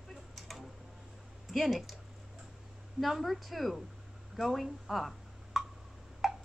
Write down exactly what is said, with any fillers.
Guinea. Number two, going up.